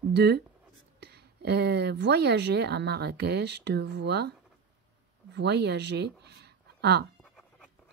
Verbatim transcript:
de euh, voyager à Marrakech, de voix, voyager à